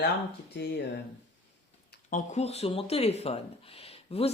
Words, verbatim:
L'alarme qui était euh, en cours sur mon téléphone. Vous